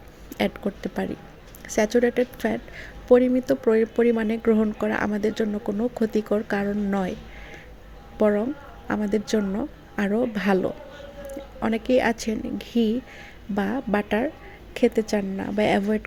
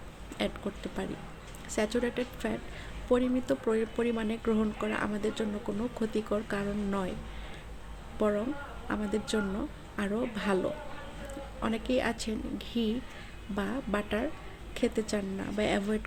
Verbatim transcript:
Add করতে পারি। Saturated fat পরিমিত পরিমাণে গ্রহণ করা আমাদের জন্য কোনো ক্ষতিকর কারণ নয়, বরং আমাদের জন্য আরও ভালো। অনেকেই আছেন ঘি বা বাটার খেতে চান না বা অ্যাভয়েড